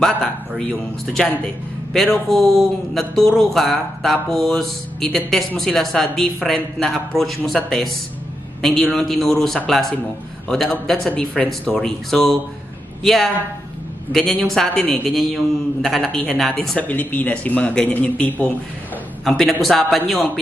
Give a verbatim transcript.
bata or yung estudyante. Pero kung nagturo ka, tapos itetest mo sila sa different na approach mo sa test, na hindi mo naman tinuro sa klase mo, oh, that, that's a different story. So, yeah, ganyan yung sa atin eh. Ganyan yung nakalakihan natin sa Pilipinas. Yung mga ganyan yung tipong, ang pinag-usapan nyo, ang